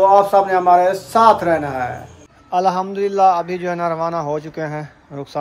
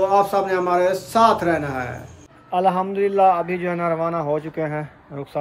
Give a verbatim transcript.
तो आप सब ने हमारे साथ रहना है। अल्हम्दुलिल्लाह अभी जो है ना रवाना हो चुके हैं रुखसार